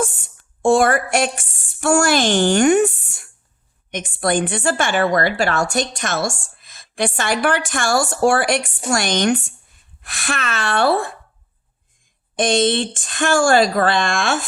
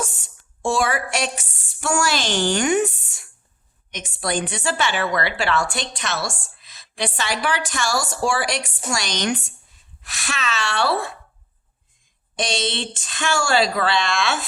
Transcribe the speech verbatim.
or explains, explains is a better word, but I'll take tells. The sidebar tells or explains how a telegraph